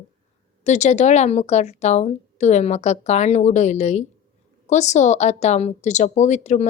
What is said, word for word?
तुज्या दोळ्या मुखार रावन तुवें म्हाका काण उडयलय। कसो आतां तुज्या पवित्र